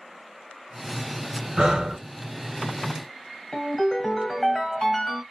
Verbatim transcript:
(no speech)